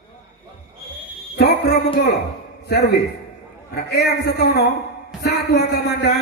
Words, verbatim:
Cokro Menggolo servis Eyang Setono satu angka mandang.